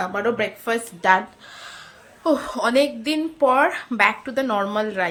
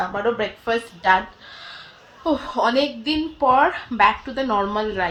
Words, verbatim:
আমারও ব্রেকফাস্ট ডান। ও অনেক দিন পর back to the normal life.